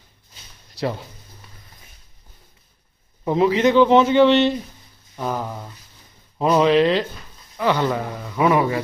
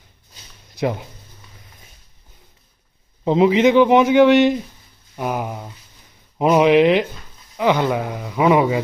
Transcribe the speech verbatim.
चलो ਉਹ ਮੁਗੀ ਦੇ ਕੋਲ ਪਹੁੰਚ ਗਿਆ ਬਈ। ਹਾਂ ਹੁਣ ਹੋਏ ਆਹ ਲੈ ਹੁਣ ਹੋ ਗਿਆ